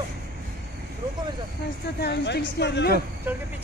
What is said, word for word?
रोको मेरे साथ। चल के